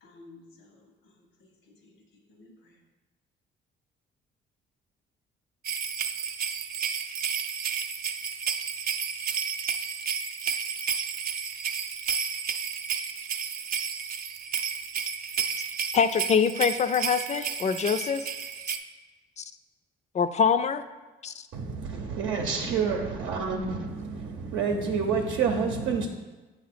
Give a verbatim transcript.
Um, so um, please continue to keep him in prayer. Patrick, can you pray for her husband, or Joseph, or Palmer? Yeah, sure. Um, Reggie, what's your husband's